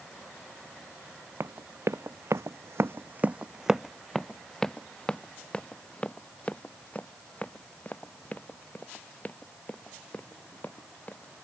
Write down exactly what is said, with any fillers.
(no speech)